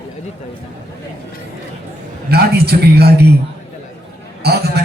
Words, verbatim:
ನಾಡಿ ಚುಕ್ಕಿಗಾಗಿ ಆಗಮನ